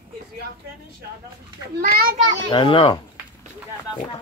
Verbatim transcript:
Is y'all finished? Y'all know we still I know. We got about